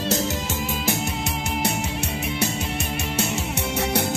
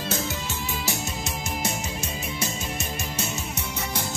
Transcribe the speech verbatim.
(no speech)